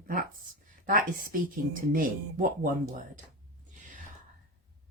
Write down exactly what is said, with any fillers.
That's, that is speaking to me. What one word?